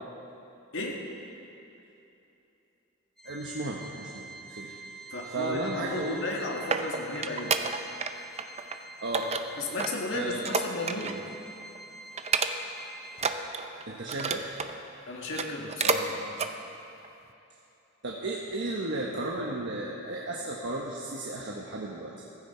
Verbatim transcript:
ايه؟ مش مهم مش مهم فهو قليل على فكره اسمها ايه؟ اه بس مكسب قليل بس مكسب مضمون. انت شايف؟ انا شايف كده بصراحه. طب ايه ايه القرار ايه اسهل قرار السيسي اخده لحد دلوقتي؟